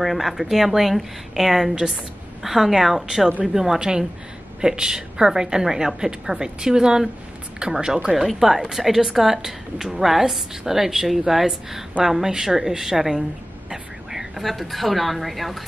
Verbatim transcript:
room after gambling and just hung out, chilled. We've been watching Pitch Perfect, and right now Pitch Perfect two is on. It's commercial, clearly. But I just got dressed. Thought I'd show you guys. Wow, my shirt is shedding everywhere. I've got the coat on right now because